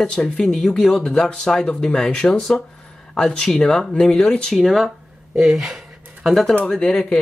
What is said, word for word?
c'è il film di Yu-Gi-Oh! The Dark Side of Dimensions al cinema, nei migliori cinema, e andatelo a vedere che